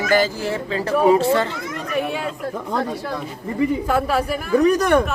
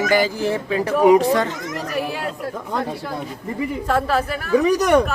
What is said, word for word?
ਪਿੰਡ ਹੈ ਜੀ ਇਹ ਪਿੰਡ ਊਂਟਸਰ। ਬੀਬੀ ਜੀ ਸਾਨੂੰ ਦੱਸ ਦੇਣਾ ਗੁਰਮੀਤ।